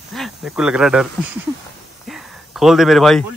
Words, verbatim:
मेरे को लग रहा है डर। खोल दे मेरे भाई।